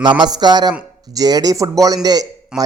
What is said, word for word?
നമസ്കാരം. J D ഫുട്ബോളിൻ്റെ